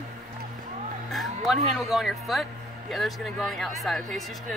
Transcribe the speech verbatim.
One hand will go on your foot, the other's gonna go on the outside, okay? So you're just gonna